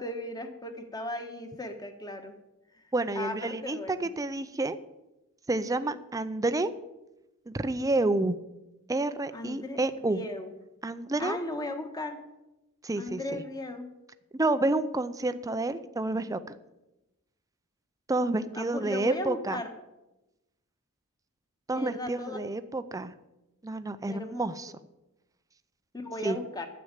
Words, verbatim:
te mira, porque estaba ahí cerca, claro. Bueno, y el Ah, pero qué violinista que bueno. te dije se llama André Rieu. R I André E U. Rieu. André, Ah, lo voy a buscar. sí, sí, André sí. Rieu. No, ves un concierto de él y te vuelves loca. Todos Ah, vestidos pues lo de voy a época, buscar. todos ¿Verdad? vestidos Todo de época. No, no, hermoso. hermoso. Lo voy a Sí. buscar.